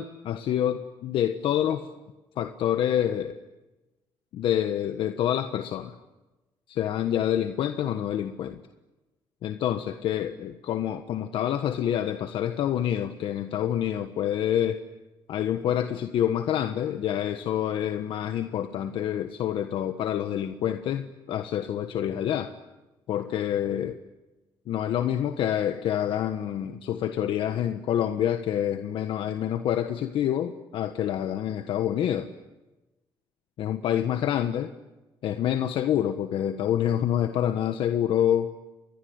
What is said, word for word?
ha sido de todos los factores de, de todas las personas, sean ya delincuentes o no delincuentes. Entonces, que como, como estaba la facilidad de pasar a Estados Unidos, que en Estados Unidos puede, hay un poder adquisitivo más grande, ya eso es más importante, sobre todo para los delincuentes, hacer sus fechorías allá, porque no es lo mismo que, que hagan sus fechorías en Colombia, que es menos, hay menos poder adquisitivo, a que la hagan en Estados Unidos. Es un país más grande, es menos seguro, porque Estados Unidos no es para nada seguro